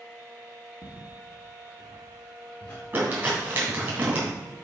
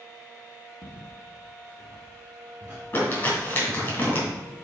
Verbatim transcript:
(no speech)